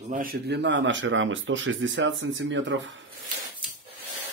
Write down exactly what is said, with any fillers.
Значит, длина нашей рамы сто шестьдесят сантиметров.